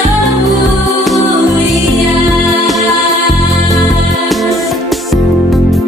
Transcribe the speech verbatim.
(no speech)